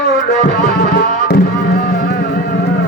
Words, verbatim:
(no speech)